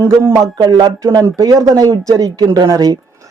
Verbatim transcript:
அங்கும் மக்கள் அர்ச்சுனன் பெயர்தனை உச்சரிக்கின்றனரே.